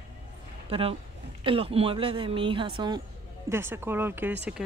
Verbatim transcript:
Pero los muebles de mi hija son de ese color, que dice que